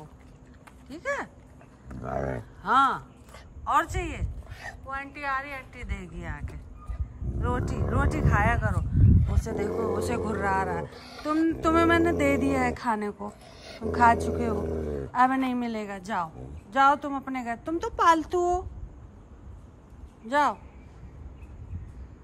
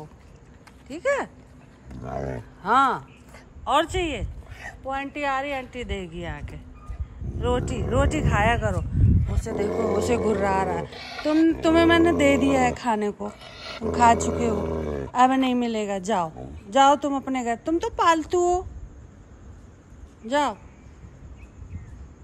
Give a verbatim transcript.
ठीक है? हाँ, और चाहिए? वो आंटी आ रही, आंटी देगी आके। रोटी रोटी खाया करो। उसे देखो, उसे घुर्रा रहा है। तुम तुम्हें मैंने दे दिया है खाने को, तुम खा चुके हो, अब नहीं मिलेगा। जाओ जाओ तुम अपने घर, तुम तो पालतू हो, जाओ।